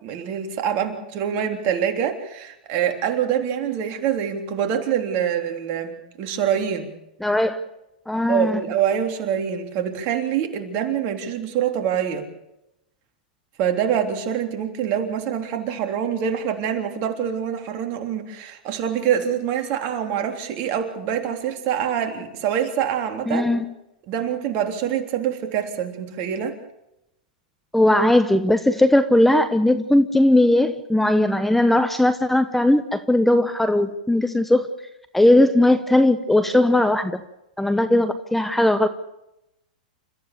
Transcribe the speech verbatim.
اللي هي الساقعة بقى بتشربي مَيّة من التلاجة، آآ قال له ده بيعمل زي حاجة زي انقباضات لل لل للشرايين. نوع آه، آه. للأوعية والشرايين، فبتخلّي الدم ما يمشيش بصورة طبيعية. فده بعد الشر أنتِ ممكن لو مثلًا حد حرّان وزي ما إحنا بنعمل المفروض على طول اللي هو أنا حرّانة أقوم أشرب لي كده إزازة مَيّة ساقعة وما أعرفش إيه، أو كوباية عصير ساقعة، سوايل ساقعة عامةً، إمم. ده ممكن بعد الشر يتسبب في كارثة، أنتِ متخيلة؟ هو عادي، بس الفكرة كلّها إن هي تكون كميات معيّنة، يعني أنا ما أروحش مثلًا فعلًا أكون الجو حَر ويكون جسمي سُخن، أجيب إزازة مَيّة تلج وأشربها مرّة واحدة، طب ما ده كده غ فيها حاجة غلط.